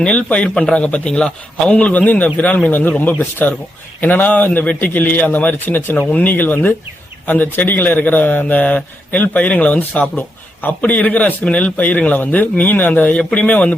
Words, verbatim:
நெல் பயிர் பண்றாங்க பாத்தீங்களா, அவங்களுக்கு வந்து இந்த விரால் மீன் வந்து ரொம்ப பெஸ்டா இருக்கும். என்னன்னா இந்த வெட்டுக்கிளி அந்த மாதிரி சின்ன சின்ன உண்ணிகள் வந்து அந்த செடிகளை இருக்கிற அந்த நெல் பயிருங்களை வந்து சாப்பிடும். அப்படி இருக்கிற நெல் பயிருங்களை வந்து மீன் அந்த எப்படியுமே வந்து